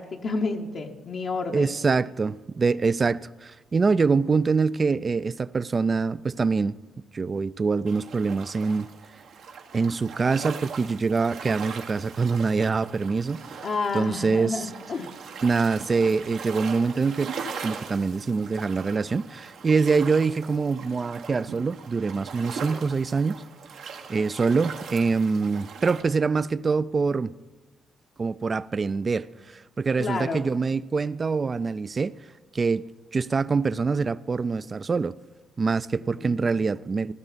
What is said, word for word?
prácticamente, ni orden. Exacto, de, exacto. Y no, llegó un punto en el que eh, esta persona, pues también llegó y tuvo algunos problemas en, en su casa, porque yo llegaba a quedarme en su casa cuando nadie daba permiso. Ah, Entonces, nada, se eh, llegó un momento en el que como que también decidimos dejar la relación. Y desde ahí yo dije como me voy a quedar solo. Duré más o menos cinco o seis años eh, solo. Em, pero pues era más que todo por, como por aprender. Porque resulta que yo claro, me di cuenta o analicé que yo estaba con personas era por no estar solo, más que porque en realidad me